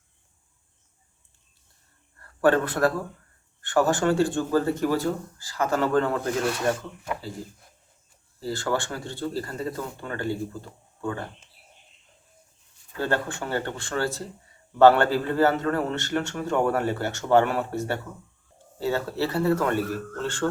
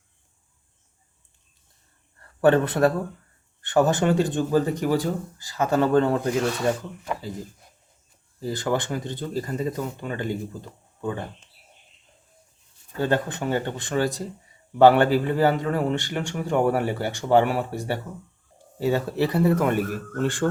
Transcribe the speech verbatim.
পরের প্রশ্ন দেখো, সভা সমিতির যুগ বলতে কী বোঝো? সাতানব্বই নম্বর পেজে রয়েছে, দেখো এই যে এই সভা সমিতির যুগ, এখান থেকে তোমরা তোমরা এটা লিখবে পুরোটা। এবার দেখো সঙ্গে একটা প্রশ্ন রয়েছে, বাংলা বিপ্লবী আন্দোলনে অনুশীলন সমিতির অবদান লেখো, একশো বারো নম্বর পেজ দেখো। এই দেখো এখান থেকে তোমরা লিখবে উনিশশো